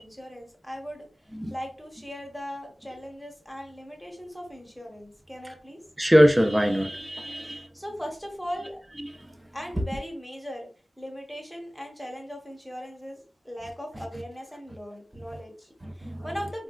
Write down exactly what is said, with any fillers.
Insurance, I would like to share the challenges and limitations of insurance. Can I please? Sure, sure, why not? So, first of all, and very major limitation and challenge of insurance is lack of awareness and lo- knowledge. One of the